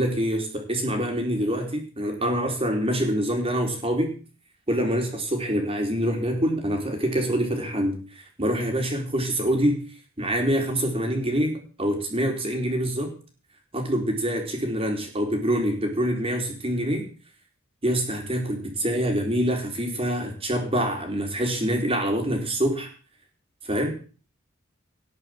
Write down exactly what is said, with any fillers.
لك ايه يا اسطى، اسمع بقى مني دلوقتي. انا انا اصلا ماشي بالنظام ده انا واصحابي. كل ما نصحى الصبح نبقى عايزين نروح ناكل. انا ف- كده كده سعودي فاتح عندي. بروح يا باشا اخش سعودي، معايا مية وخمسة وتمانين جنيه او مية وتسعين جنيه بالظبط. اطلب بيتزا تشيكن رانش او بيبروني بيبروني ب مية وستين جنيه. يا اسطى هتاكل بيتزايه جميله خفيفه تشبع، ما تحسش ان هي تقيله على بطنك الصبح. فاهم؟